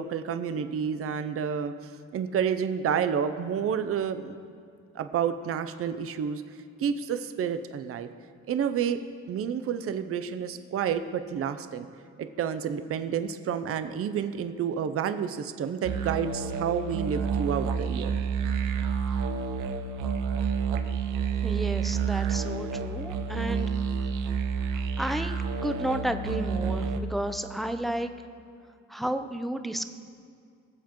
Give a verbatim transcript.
local communities and uh, encouraging dialogue more uh, about national issues keeps the spirit alive. In a way, meaningful celebration is quiet but lasting. It turns independence from an event into a value system that guides how we live throughout the year. Yes, that's so true. And I could not agree more because I like how you describe